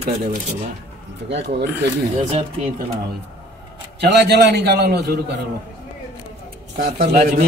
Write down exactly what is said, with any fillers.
Ada baca bah. Itu kan kau gari kami. Jasa tinta na hoy. Chala chala nikalo lo shuru karo lo. Katar